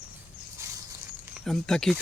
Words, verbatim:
Ang takik